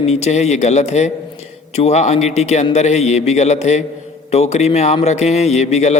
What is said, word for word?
नीचे है ये गलत है। चूहा अंगीठी के अंदर है ये भी गलत है। टोकरी में आम रखे हैं ये भी गलत